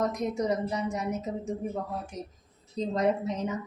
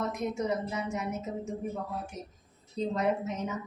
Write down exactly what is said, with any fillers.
थे तो रमज़ान जाने का भी दुख भी बहुत है। ये मुबारक महीना